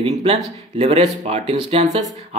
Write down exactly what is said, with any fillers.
living plants, leverage part instances,